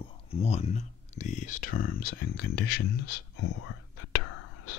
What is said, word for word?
one, these terms and conditions, or the terms